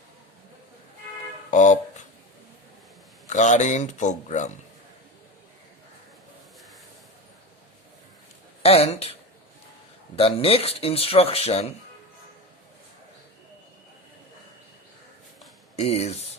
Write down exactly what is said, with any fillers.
of current program and the next instruction is